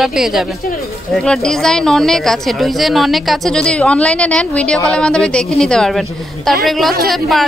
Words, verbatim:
পেয়ে যাবেন। এগুলো ডিজাইন অনেক আছে, ডিজাইন অনেক আছে, যদি অনলাইনে নেন ভিডিও কলের মাধ্যমে দেখে নিতে পারবেন। তারপরে এগুলো হচ্ছে